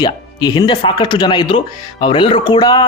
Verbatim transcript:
ಈ ಹಿಂದೆ ಸಾಕಷ್ಟು ಜನ ಇದ್ರು, ಅವರೆಲ್ಲರೂ ಕೂಡ